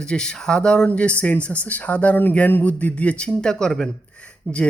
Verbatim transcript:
যে সাধারণ যে সেন্স আছে, সাধারণ জ্ঞান বুদ্ধি দিয়ে চিন্তা করবেন যে